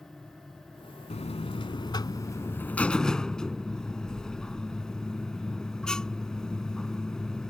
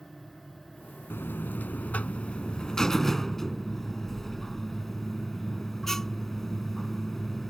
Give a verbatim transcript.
(no speech)